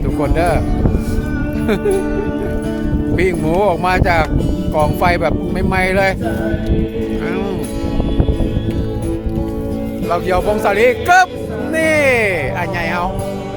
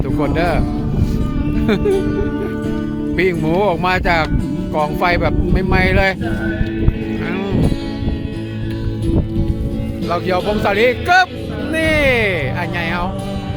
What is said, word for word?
ทุกคนเด้อ ปิ้งหมูออกมาจากกองไฟแบบใหม่ๆเลยเราเกี่ยวพงศาลีกึ๊บนี่อันใหญ่เอา